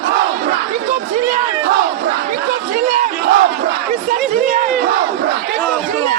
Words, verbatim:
Ficou brilhante! Ficou brilhante! Ficou brilhante!